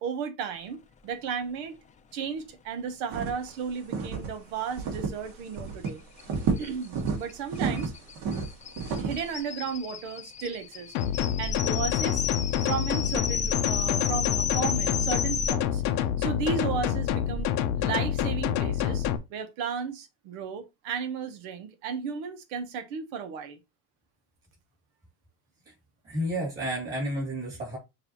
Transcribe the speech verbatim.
Over time, the climate changed and the Sahara slowly became the vast desert we know today. But sometimes hidden underground water still exists, and oases from in certain uh, from uh, form in certain spots. So these oases become life-saving places where plants grow, animals drink, and humans can settle for a while. Yes, and animals in the Sahara